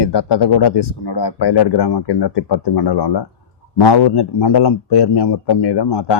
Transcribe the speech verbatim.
దత్తత కూడా తీసుకున్నాడు. ఆ పైలట్ గ్రామం కింద తిప్పర్తి మండలంలో మా ఊరిని మండలం పేరు మీద మొత్తం మీద మా తా